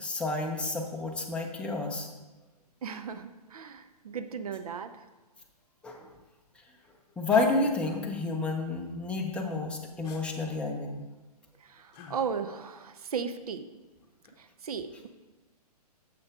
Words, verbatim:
Science supports my chaos. Good to know that. Why do you think humans need the most emotionally? I mean, Oh, safety. See,